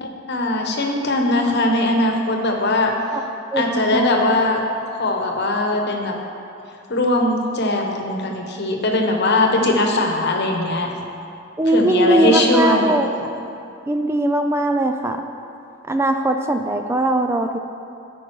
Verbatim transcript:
ค่ะเช่นกันนะคะในอนาคตแบบว่าขอบคุณอาจจะได้แบบค่ะว่าขอแบบว่าไปเป็นแบบร่วมแจมกับมูลนิธิไปเป็นแบบว่าเป็นจิตอาสาอะไรอย่างเงี้ยอุ้ยเผื่อมีอะไรยินดีให้ช่วยมากๆเลยค่ะยินดีมากๆเลยค่ะอนาคตฉันใดก็เรารอดู